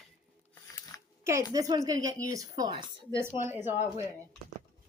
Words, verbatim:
Okay, this one's going to get used first. This one is all wearing.